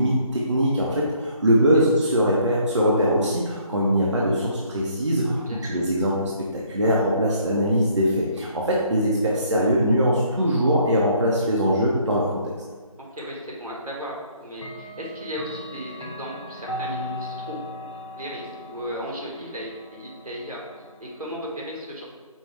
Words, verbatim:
limite technique. En fait, le buzz se repère, se repère aussi quand il n'y a pas de source précise ou que les exemples spectaculaires remplacent l'analyse des faits. En fait, les experts sérieux nuancent toujours et remplacent les enjeux dans le contexte. Ok, ouais, c'est bon à savoir. Mais est-ce qu'il y a aussi des exemples où certains minimisent trop les risques ou euh, enjeux liés à l'I A? Et comment repérer ce genre